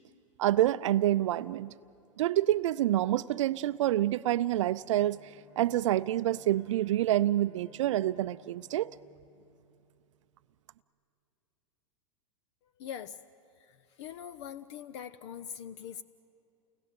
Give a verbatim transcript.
other and the environment. Don't you think there's enormous potential for redefining our lifestyles and societies by simply realigning with nature rather than against it? Yes, you know, one thing that constantly